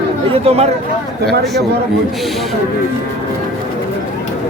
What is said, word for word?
এই যে তোমার তোমার কি বড়